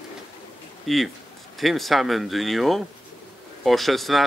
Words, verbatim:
и тем самым дню о шестнадцать